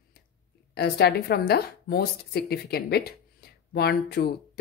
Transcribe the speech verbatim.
uh, starting from the most significant bit. one, two,